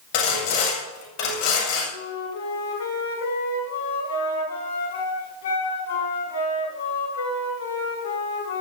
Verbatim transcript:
(no speech)